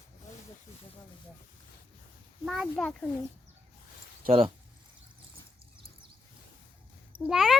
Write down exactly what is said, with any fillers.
চলো